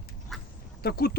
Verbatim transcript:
Таку